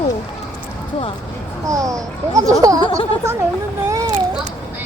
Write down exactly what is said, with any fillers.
좋아. 어, 뭐가 좋아? 나 깜짝 놀랐는데.